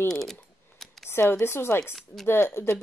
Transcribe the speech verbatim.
So this was like the the